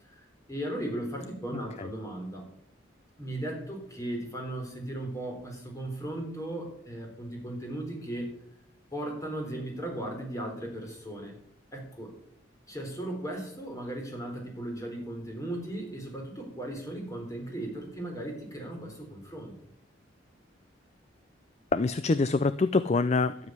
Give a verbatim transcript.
E allora io volevo farti poi un'altra Okay. domanda. Mi hai detto che ti fanno sentire un po' questo confronto, ehm, appunto i contenuti che portano ad esempio i traguardi di altre persone. Ecco, c'è solo questo o magari c'è un'altra tipologia di contenuti e soprattutto quali sono i content creator che magari ti creano questo confronto? Mi succede soprattutto con